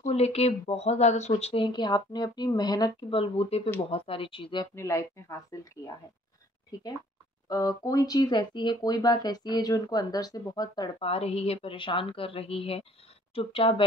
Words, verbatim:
को लेके बहुत ज़्यादा सोचते हैं कि आपने अपनी मेहनत के बलबूते पे बहुत सारी चीज़ें अपनी लाइफ में हासिल किया है, ठीक है। Uh, कोई चीज़ ऐसी है, कोई बात ऐसी है जो इनको अंदर से बहुत तड़पा रही है, परेशान कर रही है, चुपचाप